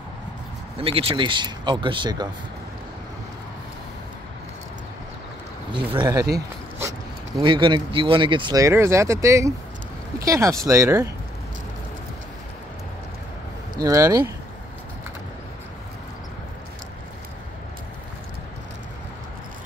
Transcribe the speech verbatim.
Let me get your leash. Oh, good, shake off. You ready? We're gonna. Do you want to get Slater? Is that the thing? You can't have Slater. You ready?